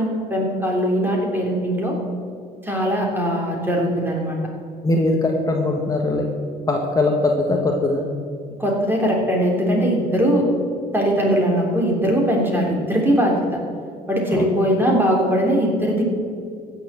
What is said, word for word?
పెంపకాల్లో ఈనాటి పేరెంటింగ్‌లో చాలా ఆహ్, జరుగుతుందనమాట. మీరు ఏది కరెక్ట్ అనుకుంటున్నారు? లైక్ పాతకాలం పద్ధతా? కొత్తదా? కొత్తదే కరెక్ట్ అండి. ఎందుకంటే ఇద్దరూ తల్లిదండ్రులన్నప్పుడు ఇద్దరూ పెంచాలి. ఇద్దరిది బాధ్యత. వాడు చెడిపోయినా, బాగుపడినా ఇద్దరిది